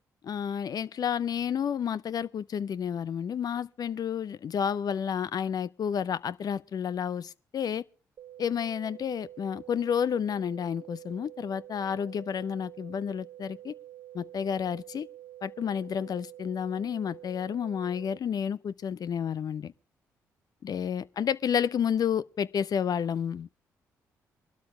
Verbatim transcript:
ఆ! ఎట్లా నేను, మా అత్తగారు కూర్చొని తినేవారమండి. మా హస్బెండు జాబ్ వల్ల ఆయన ఎక్కువగా ర అర్ధరాత్రులు అలా వస్తే ఏమయ్యేదంటే ఆహ్, కొన్ని రోజులున్నానండి ఆయన కోసము. తర్వాత ఆరోగ్యపరంగా నాకు ఇబ్బందులొచ్చేసరికి మా అత్తయ్య గారు అరిచి, "పట్టు మనిద్దరం కలిసి తిందామని" మా అత్తయ్య గారు, మా మామయ్య గారు, నేను కూర్చొని తినేవారమండి. అంటే, అంటే పిల్లలకి ముందు పెట్టేసేవాళ్ళం.